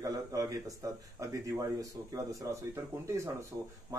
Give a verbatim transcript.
घेत असतात. अगदी दिवाळी असो किंवा दसरा असो, इतर कोणतेही सण असो.